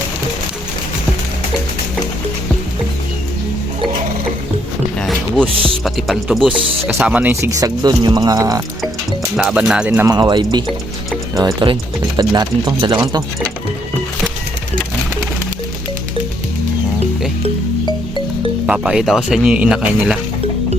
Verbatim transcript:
Yan, ubos, pati pantubos. Kasama na yung sigsag doon, yung mga paglaban natin ng mga Y B. So ito rin, palipad natin to, dalawang to. Okay, papakita ko sa inyo yung inakay nila.